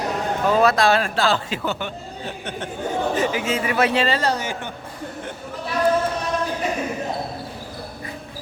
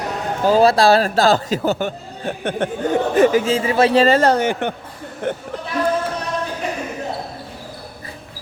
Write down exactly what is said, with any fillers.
Kawawa tawa ng tao yun. Nagsitripan niya na lang eh.